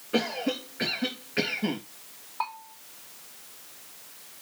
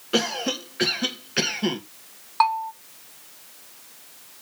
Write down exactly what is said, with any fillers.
(no speech)